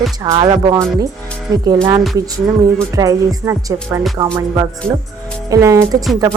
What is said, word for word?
చాలా బాగుంది. మీకు ఎలా అనిపించిందో మీరు ట్రై చేసి నాకు చెప్పండి కామెంట్ బాక్స్లో. ఇలా అయితే చింతపండు